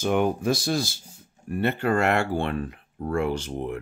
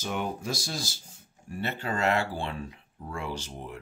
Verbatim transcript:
So this is Nicaraguan rosewood.